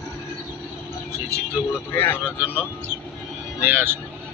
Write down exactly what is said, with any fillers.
সেই চিত্রগুলো তুলে ধরার জন্য নিয়ে আসলো।